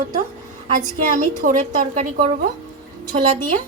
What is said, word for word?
তো আজকে আমি থোড়ের তরকারি করব ছোলা দিয়ে।